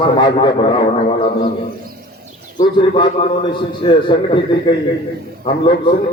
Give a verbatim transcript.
समाज का बड़ा होने वाला नहीं है। दूसरी बात उन्होंने संगठित की गई, हम लोग